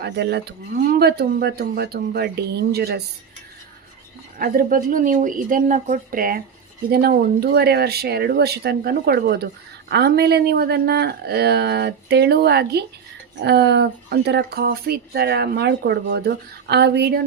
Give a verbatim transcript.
ಅದೆಲ್ಲ ತುಂಬ ತುಂಬ ತುಂಬ ತುಂಬ ಡೇಂಜರಸ್. ಅದ್ರ ಬದಲು ನೀವು ಇದನ್ನು ಕೊಟ್ಟರೆ ಇದನ್ನು ಒಂದೂವರೆ ವರ್ಷ ಎರಡು ವರ್ಷ ತನಕನೂ ಕೊಡ್ಬೋದು. ಆಮೇಲೆ ನೀವು ಅದನ್ನು ತೆಳುವಾಗಿ ಒಂಥರ ಕಾಫಿ ಥರ ಮಾಡಿಕೊಡ್ಬೋದು. ಆ ವಿಡಿಯೋ